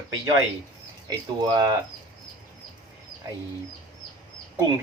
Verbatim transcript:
ไปย่อยไอตัวไอกุ้ง